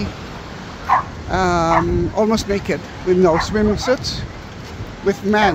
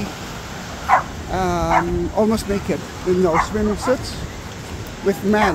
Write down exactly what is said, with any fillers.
um, almost naked with no swimsuits with men.